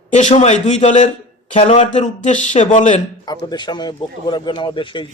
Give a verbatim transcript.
এ সময় দুই দলের খেলোয়াড়দের উদ্দেশ্যে বলেন, আপনাদের সামনে বক্তব্য রাখবেন আমাদের সেই